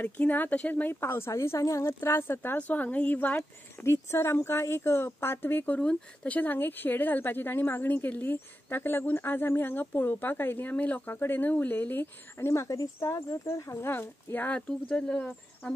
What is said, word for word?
सारकी ना तशेंच मागीर पावसा दिसांनी हांगा त्रास जाता सो हांगा ही वाट रितसर आमकां एक पाथवे करून तशेंच हांगा एक शेड घालपाची तांणी मागणी केल्ली ताका लागून आज आमी हांगा पळोवपाक आयली आमी लोकां कडेनूय उलयली आनी म्हाका दिसता जर तर हांगा ह्या हातूंत जर